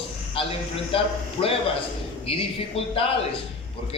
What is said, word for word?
al enfrentar pruebas y dificultades, porque